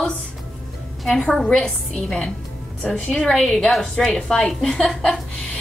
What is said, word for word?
and her wrists even. So she's ready to go. She's ready to fight.